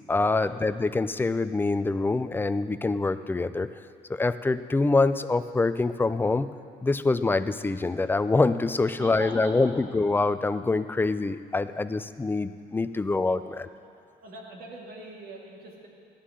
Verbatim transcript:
uh, that they can stay with me in the room and we can work together. So after two months of working from home, this was my decision that I want to socialize. I want to go out. I'm going crazy. I, I just need need to go out, man.